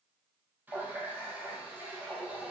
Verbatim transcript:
(no speech)